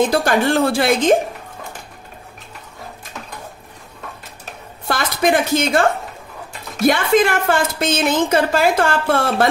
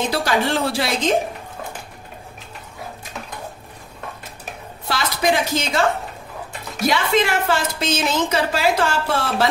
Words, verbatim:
नहीं तो कैंडल हो जाएगी। फास्ट पे रखिएगा, या फिर आप फास्ट पे ये नहीं कर पाए तो आप बंद